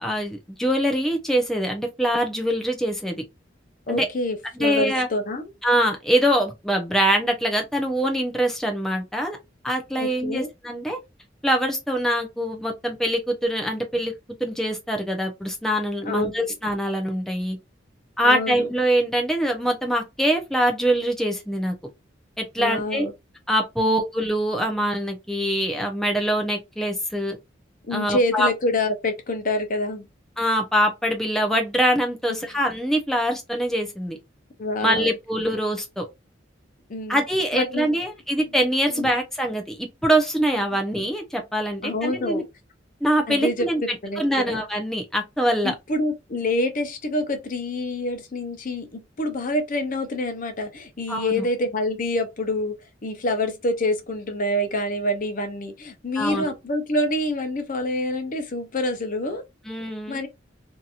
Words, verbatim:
ఆహ్, జ్యువెల్లరీ చేసేది. అంటే ఫ్లవర్ జ్యువెల్లరీ చేసేది. అంటే, ఓకే. అంటే ఫ్లవర్స్‌తోనా? ఆ! ఏదో బ బ్రాండ్ అట్లా కాదు. తన ఓన్ ఇంట్రెస్ట్ అన్నమాట. అట్లా ఏం ఓకే. చేసిందంటే ఫ్లవర్స్‌తో నాకు మొత్తం పెళ్లి కూతురు అంటే పెళ్లి కూతురిని చేస్తారు కదా! ఇప్పుడు స్నానం మంగళ అవును. స్నానాలని ఉంటాయి. ఆ అవును. టైంలో ఏంటంటే మొత్తం అక్కే ఫ్లవర్ జ్యువెల్లరీ చేసింది నాకు. ఎట్లా అంటే వావ్! ఆ పోగులు ఆహ్, మనకి ఆహ్, మెడలో నెక్లెస్ హ్మ్. ఆహ్, చేతులకు పాప్ కూడా పెట్టుకుంటారు కదా! ఆ! పాపడి బిళ్ళ, వడ్రానంతో సహా అన్ని ఫ్లవర్స్‌తోనే చేసింది. వావ్! మల్లెపూలు, రోస్‌తో. హ్మ్. అది మరి ఎట్లంటే ఇది టెన్ ఇయర్స్ హ్మ్. బ్యాక్ సంగతి. ఇప్పుడొస్తున్నాయి అవన్నీ చెప్పాలంటే. కానీ అవును. నేను నా అదే పెళ్ళికి నేను చెప్తున్నా నేను పెట్టుకున్నాను కూడా. అవన్నీ అక్క వల్ల. ఇప్పుడు లేటెస్ట్‌గా ఒక త్రీ ఇయర్స్ నుంచి ఇప్పుడు బాగా ట్రెండ్ అవుతున్నాయన్నమాట. ఈ అవును. ఏదైతే హల్దీ అప్పుడు ఈ ఫ్లవర్స్‌తో చేసుకుంటున్నవి కానివ్వండి ఇవన్నీ. మీరు అవును. అప్పట్లోనే ఇవన్నీ ఫాలో అయ్యారంటే సూపర్ అసలు. హ్మ్. మరి